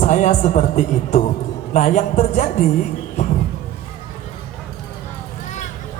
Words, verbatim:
saya seperti itu. Nah yang terjadi